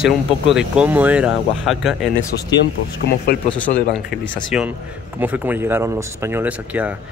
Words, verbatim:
Un poco de cómo era Oaxaca en esos tiempos, cómo fue el proceso de evangelización, cómo fue como llegaron los españoles aquí a,